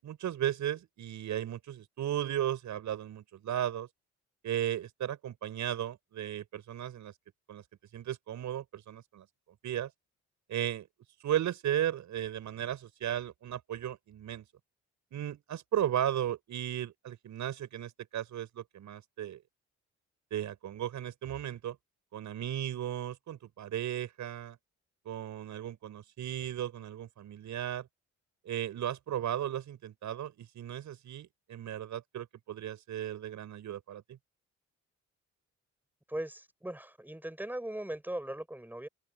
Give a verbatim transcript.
muchas veces, y hay muchos estudios, se ha hablado en muchos lados, eh, estar acompañado de personas en las que con las que te sientes cómodo, personas con las que confías, eh, suele ser, eh, de manera social un apoyo inmenso. Mm, ¿has probado ir al gimnasio, que en este caso es lo que más te te acongoja en este momento, con amigos, con tu pareja, con algún conocido, con algún familiar? Eh, ¿lo has probado, lo has intentado? Y si no es así, en verdad creo que podría ser de gran ayuda para ti. Pues, bueno, intenté en algún momento hablarlo con mi novia.